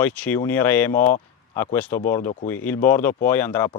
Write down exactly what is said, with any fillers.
Poi ci uniremo a questo bordo qui. Il bordo poi andrà